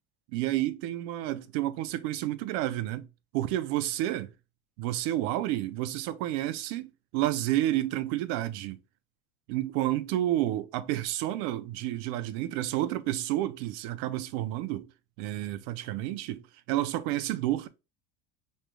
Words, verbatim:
E aí tem uma, tem uma consequência muito grave, né? Porque você, você, o Auri, você só conhece lazer e tranquilidade. Enquanto a persona de, de lá de dentro, essa outra pessoa que se- acaba se formando, é, faticamente, ela só conhece dor